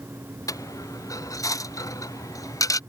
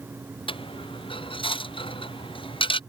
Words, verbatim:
(no speech)